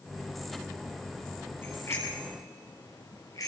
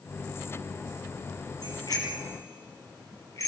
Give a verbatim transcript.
(no speech)